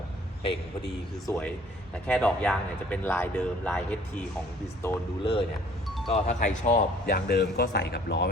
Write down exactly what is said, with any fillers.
เป่งพอดีคือสวยแต่แค่ดอกยางเนี่ยจะเป็นลายเดิมลาย เอช ที ของ Bridgestone Dueler เนี่ยก็ถ้าใครชอบยางเดิมก็ใส่กับล้อ